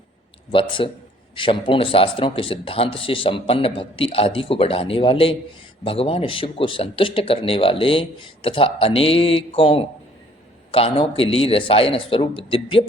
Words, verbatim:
वत्स, संपूर्ण शास्त्रों के सिद्धांत से संपन्न भक्ति आदि को बढ़ाने वाले, भगवान शिव को संतुष्ट करने वाले तथा अनेकों कानों के लिए रसायन स्वरूप दिव्य